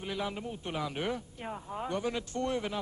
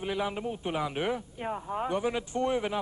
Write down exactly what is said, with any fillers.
Lillehammer Motorland du. Jaha. Du har vunnit två övernattningar.